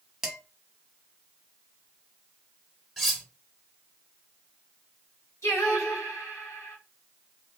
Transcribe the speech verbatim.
(no speech)